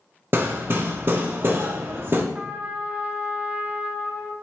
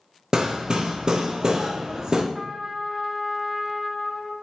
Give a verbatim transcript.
(no speech)